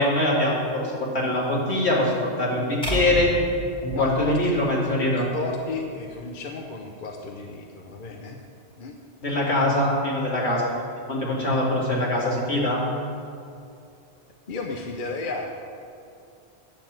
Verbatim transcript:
Noi abbiamo posso portare una bottiglia, posso portare un bicchiere, un quarto di litro, mezzo litro. E cominciamo con un quarto di litro, va bene? Mm? Nella casa, vino della casa. Quando cominciamo dopo se la casa si fida? Io mi fiderei a